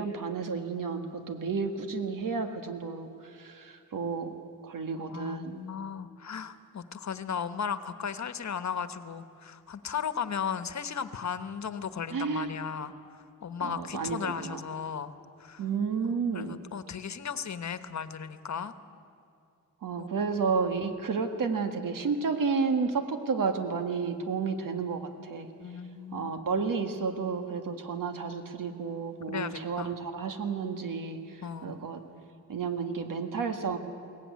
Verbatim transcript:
년 반에서 이 년, 그것도 매일 꾸준히 해야 그 정도로 걸리거든. 아, 어떡하지? 나 엄마랑 가까이 살지를 않아가지고 한 차로 가면 세 시간 반 정도 걸린단 말이야. 엄마가 아, 많이 귀촌을 걸리구나. 하셔서. 그래서 음, 어, 되게 신경 쓰이네. 그 말 들으니까. 어, 그래서 이, 그럴 때는 되게 심적인 서포트가 좀 많이 도움이 되는 것 같아. 어, 음, 멀리 있어도 그래도 전화 자주 드리고, 뭐, 그래야겠다. 재활은 잘 하셨는지, 어, 그거, 왜냐면 이게 멘탈성,